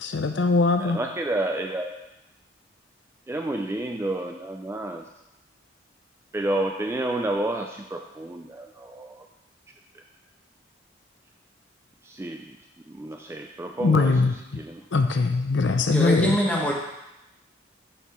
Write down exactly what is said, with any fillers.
Era tan guapo. Además que era, era, era muy lindo, nada más. Pero tenía una voz así profunda, ¿no? Sí, no sé, propongo bueno, eso si quieren. Ok, gracias. Yo de quién me enamoré.